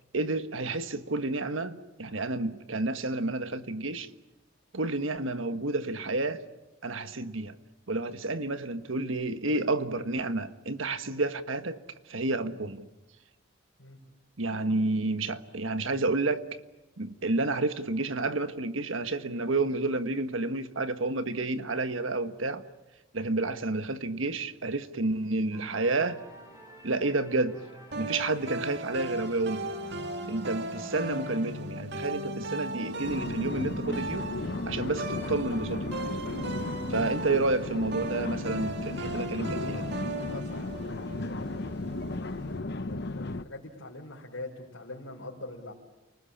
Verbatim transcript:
قدر هيحس بكل نعمة. يعني أنا كان نفسي أنا لما أنا دخلت الجيش كل نعمة موجودة في الحياة أنا حسيت بيها. ولو هتسألني مثلا تقول لي إيه أكبر نعمة أنت حسيت بيها في حياتك فهي أبوك وأمك. يعني مش يعني مش عايز أقول لك اللي أنا عرفته في الجيش. أنا قبل ما أدخل الجيش أنا شايف إن أبويا وأمي دول لما بييجوا يكلموني في حاجة فهم بيجايين عليا بقى وبتاع، لكن بالعكس أنا لما دخلت الجيش عرفت إن الحياة لا إيه ده بجد، مفيش حد كان خايف عليا غير أبويا وأمي. أنت بتستنى مكالمتهم، يعني تخيل أنت بتستنى الدقيقتين اللي في اليوم اللي أنت فاضي فيهم عشان بس تطمن بصوتهم. فأنت إيه رأيك في الموضوع ده مثلا في الحتة اللي أنا كلمتك فيها؟ الحاجات دي بتعلمنا حاجات وبتعلمنا نقدر اللي